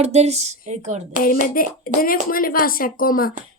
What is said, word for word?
Recorders. Recorders. Περιμένετε, δεν έχουμε ανεβάσει ακόμα